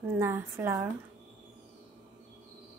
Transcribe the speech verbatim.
Nah, flour.